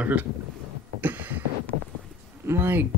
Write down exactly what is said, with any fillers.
My